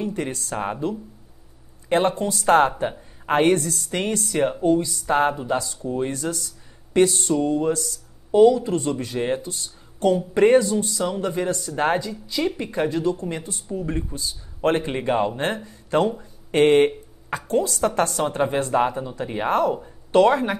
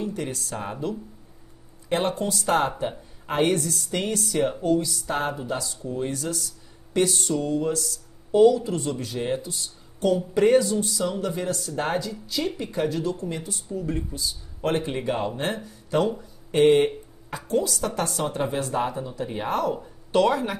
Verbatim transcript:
interessado, ela constata a existência ou estado das coisas, pessoas, outros objetos, com presunção da veracidade típica de documentos públicos. Olha que legal, né? Então, é, a constatação através da ata notarial torna